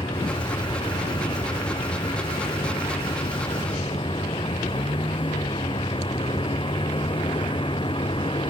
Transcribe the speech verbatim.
(no speech)